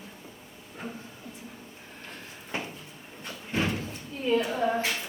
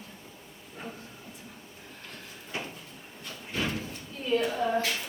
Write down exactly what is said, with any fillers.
І